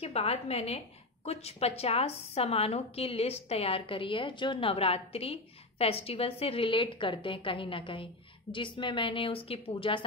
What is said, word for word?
के बाद मैंने कुछ पचास सामानों की लिस्ट तैयार करी है जो नवरात्रि फेस्टिवल से रिलेट करते हैं कहीं ना कहीं, जिसमें मैंने उसकी पूजा